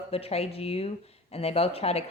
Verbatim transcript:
betrayed you, and they both try to